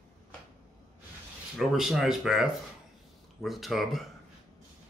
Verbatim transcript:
It's an oversized bath with a tub.